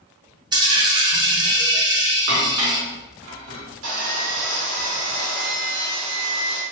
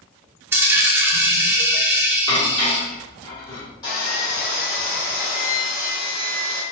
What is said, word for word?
(no speech)